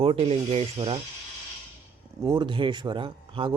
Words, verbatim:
ಕೋಟಿಲಿಂಗೇಶ್ವರ, ಮೂರ್ಧೇಶ್ವರ ಹಾಗೂ